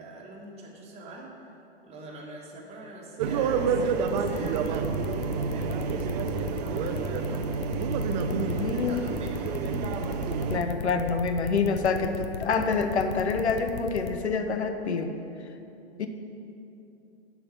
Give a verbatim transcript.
Allora muchachos se van, lo de la universidad para la universidad. No, no, no, no, la mano, la mano. Claro, claro, no me imagino, o sea que tú antes de cantar el gallo como quien dice ya estás activo.